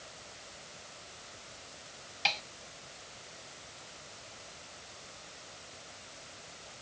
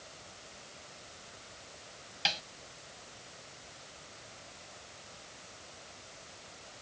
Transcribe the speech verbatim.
(no speech)